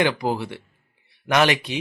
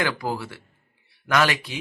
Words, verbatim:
போகுது. நாளைக்கு